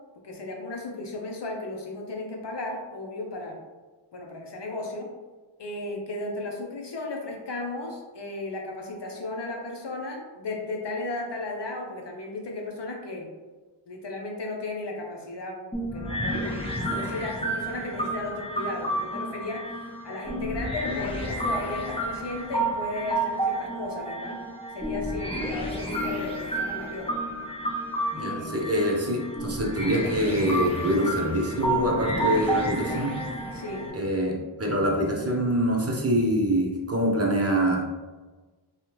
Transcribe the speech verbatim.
porque sería como una suscripción mensual que los hijos tienen que pagar, obvio, para, bueno, para que sea negocio, eh, que dentro de la suscripción le ofrezcamos eh, la capacitación a la persona de, de tal edad a tal edad, porque también viste que hay personas que literalmente no tienen ni la capacidad, porque no son personas que necesitan otro cuidado. Yo me refería a la gente grande que todavía está consciente y puede hacer ciertas cosas, ¿verdad? Sería así. Ya, sí, eh, sí, entonces tendría que incluir un servicio aparte de la aplicación. Sí. Eh, pero la aplicación no sé si cómo planea